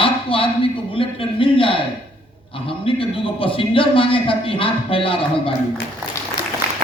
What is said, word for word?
आपको आदमी को बुलेट ट्रेन मिल जाए, हमनी के दूगो पैसेंजर मांगे खातिर हाथ फैला रहल बानी।